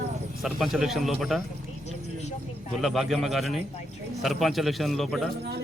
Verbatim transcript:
sarpanch election లోపల గుల్ల భాగ్యమ్మ గారిని సర్పంచ్ ఎలక్షన్ లోపల